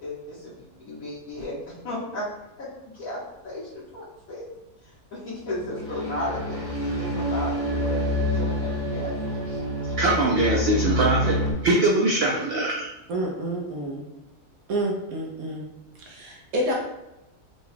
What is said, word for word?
It's a you be yeah. Calculation process because it's a lot of things. It's a lot of things. Come on, gas station profit. Peekaboo Shonda. Mm mm mm. Mm mm mm. It don't.